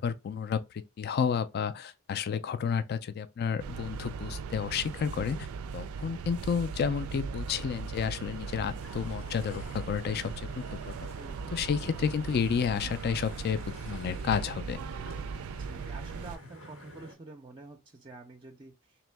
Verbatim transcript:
একবার পুনরাবৃত্তি হওয়া বা আসলে ঘটনাটা যদি আপনার বন্ধু বুঝতে অস্বীকার করে, তখন কিন্তু যেমনটি বলছিলেন যে আসলে নিজের আত্মমর্যাদা রক্ষা করাটাই সবচেয়ে গুরুত্বপূর্ণ। তো সেই ক্ষেত্রে কিন্তু এড়িয়ে আসাটাই সবচেয়ে বুদ্ধিমানের কাজ হবে। জি, আসলে আপনার কথাগুলো শুনে মনে হচ্ছে যে আমি যদি